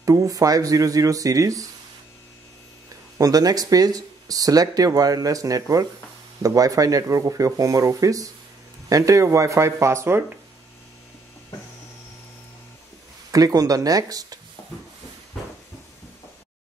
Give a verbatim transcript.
two five zero zero series. On the next page, select your wireless network, the Wi-Fi network of your home or office. Enter your Wi-Fi password. Click on the next.